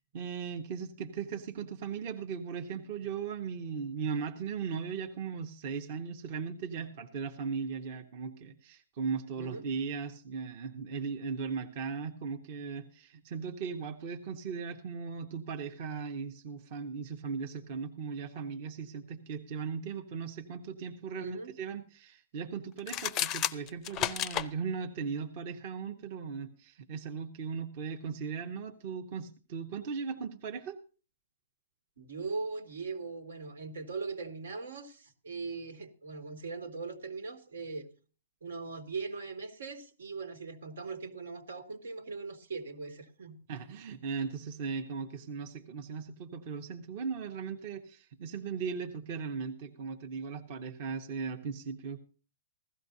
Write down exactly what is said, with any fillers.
Eh, que es que estés así con tu familia, porque, por ejemplo, yo a mi mi mamá tiene un novio ya como seis años y realmente ya es parte de la familia, ya como que comemos todos los Ujú. días, eh, él y él duerme acá, como que siento que igual puedes considerar como tu pareja y su fam y su familia cercanos como ya familia si sientes que llevan un tiempo, pero no sé cuánto tiempo realmente Ujú. llevan ya con tu pareja, porque, por ejemplo, yo yo no he tenido pareja aún, pero es algo que uno puede considerar, ¿no? ¿Tú, cons- tú cuánto llevas con tu pareja? Yo llevo, bueno, entre todo lo que terminamos, eh, bueno, considerando todos los términos, eh, unos diez nueve meses, y bueno, si descontamos los tiempos que no hemos estado juntos, yo imagino que unos siete puede ser. Eh, Entonces, eh, como que no se conocían hace poco, pero siento, bueno, realmente es entendible porque realmente, como te digo, las parejas eh, al principio